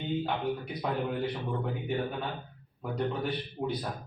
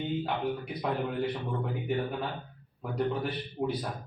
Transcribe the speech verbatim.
आपल्याला नक्कीच पाहायला मिळेल शंभर रुपयांनी. तेलंगणा, मध्य प्रदेश, ओडिसा